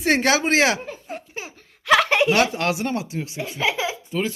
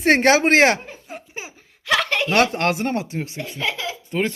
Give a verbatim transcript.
Sen gel buraya. Ne yaptın? Ağzına mı attın yoksa ikisini? Doğru